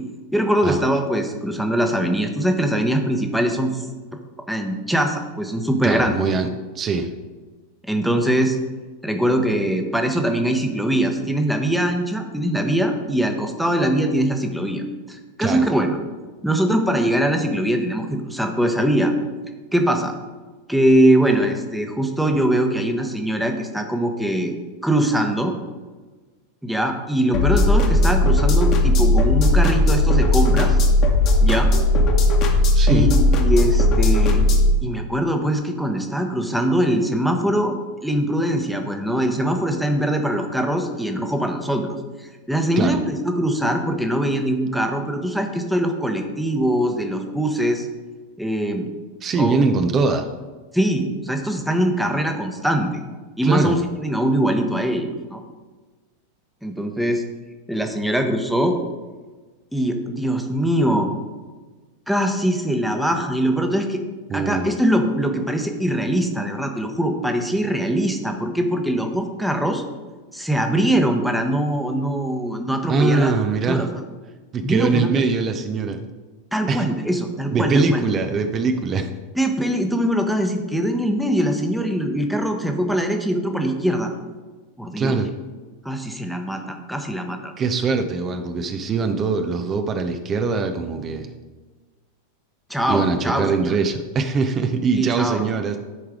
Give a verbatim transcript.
Yo recuerdo que estaba pues cruzando las avenidas. Tú sabes que las avenidas principales son anchazas, pues son súper grandes. Muy an... Sí. Entonces, recuerdo que para eso también hay ciclovías. Tienes la vía ancha, tienes la vía y al costado de la vía tienes la ciclovía. Caso es que bueno, nosotros para llegar a la ciclovía tenemos que cruzar toda esa vía. ¿Qué pasa? Que bueno, este, justo yo veo que hay una señora que está como que cruzando, ¿ya? Y lo peor de todo es que estaba cruzando tipo con un carrito de estos de compras, ¿ya? Sí. Y, y este, y me acuerdo pues que cuando estaba cruzando el semáforo, la imprudencia, pues, ¿no? El semáforo está en verde para los carros y en rojo para nosotros. La señora claro. empezó a cruzar porque no veía ningún carro, pero tú sabes que esto de los colectivos, de los buses... Eh, sí, o, vienen con toda. Sí, o sea, estos están en carrera constante. Y claro. más aún si tienen a uno igualito a ellos, ¿no? Entonces, la señora cruzó y, Dios mío, casi se la bajan. Y lo peor es que acá, esto es lo, lo que parece irrealista, de verdad, te lo juro, parecía irrealista. ¿Por qué? Porque los dos carros se abrieron para no, no, no atropellar ah, a la mirá. Y quedó en el medio la señora. Tal cual, eso, tal cual. De película, tal cual. de película. De peli Tú mismo lo acabas de decir, quedó en el medio la señora y el carro se fue para la derecha y el otro para la izquierda. Por Dios, claro. Casi se la matan, casi la matan. Qué suerte igual, porque si se iban todos los dos para la izquierda, como que... Chao, iban a chocar chao, entre ellos. y, y chao, chao, señoras.